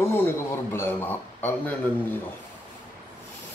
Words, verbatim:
L'unico problema, almeno il mio,